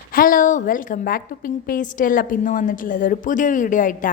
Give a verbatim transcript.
Hello welcome back to pink pastel. അപ്പോൾ ഇന്ന് വന്നിട്ടുള്ളത് ഒരു പുതിയ വീഡിയോ ആയിട്ടാണ്.